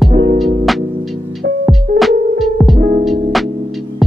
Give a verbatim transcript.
(no speech)